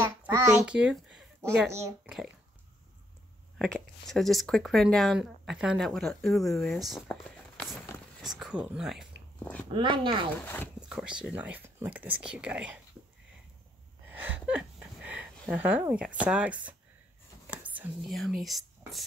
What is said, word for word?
Bye. Thank you. We Thank got, you. Okay. Okay, so just quick rundown. I found out what a ulu is. It's this cool knife. My knife. Of course, your knife. Look at this cute guy. uh-huh, we got socks. Got some yummy stuff.